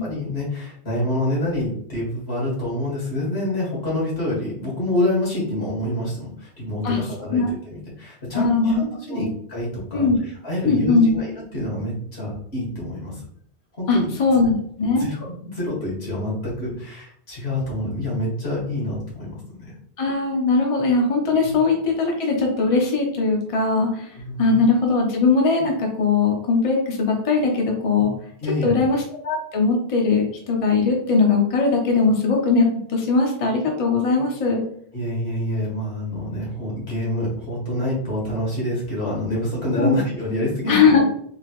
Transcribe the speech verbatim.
ぱりね、ないものねだりっていう部分あると思うんです。全然ね、他の人より、僕も羨ましいって今思いましたもん。リモートあ、で働いなててみて。ちゃんとああ、なる半年にいっほど。かいとかうん。会える友うんうん。人がいるっていうのはめっちゃいいと思います。ほんとあ、に、そうなんですね。ゼロゼロといちは全く違うと思う。いや、めっちゃいいなと思いますね。ああ、なるほど。いや、ほんとね、そう言っていただけでちょっと嬉しいというか、ああ、なるほど、自分もね、なんかこう、コンプレックスばっかりだけど、こう、ちょっいやいやいや。と羨ましいなって思っている人がいるっていうのが分かるだけでもすごくね、ほっとしました。ありがとうございます。いえいえいえ、まあ、あのね、ほゲーム、フォートナイト楽しいですけど、あの、寝不足ならうん。ないようにやりすぎない